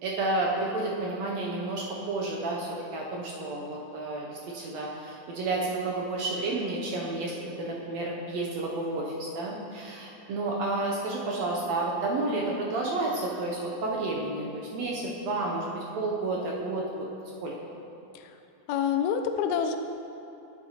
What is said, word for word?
Это приходит понимание немножко позже, да, всё-таки о том, что вот, э, действительно уделяется намного больше времени, чем если бы ты, например, ездила бы в офис, да. Ну, а скажи, пожалуйста, а вот давно ли это продолжается, то есть вот по времени? То есть месяц, два, может быть, полгода, год, вот сколько? А, ну, это продолж